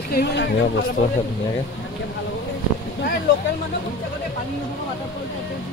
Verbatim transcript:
এয়া বস্তু আছে ধুনীয়াকৈ লোকেল মানুহ